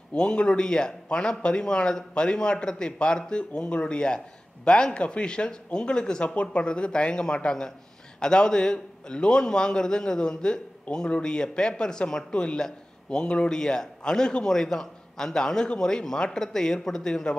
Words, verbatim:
உங்களுடைய பண பரிமாண பரிமாற்றத்தை பார்த்து உங்களுடைய பேங்க் அஃபீஷியல்ஸ் உங்களுக்கு சப்போர்ட் பண்ணுறதுக்கு தயங்க மாட்டாங்க. அதாவது லோன் வாங்கிறதுங்கிறது வந்து உங்களுடைய பேப்பர்ஸை மட்டும் இல்லை, உங்களுடைய அணுகுமுறை தான். அந்த அணுகுமுறை மாற்றத்தை ஏற்படுத்துகின்ற